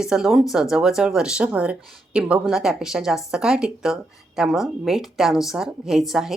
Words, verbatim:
तिचं लोणचं जवळजवळ वर्षभर किंबहुना त्यापेक्षा जास्त काळ टिकतं, त्यामुळं मीठ त्यानुसार घ्यायचं आहे.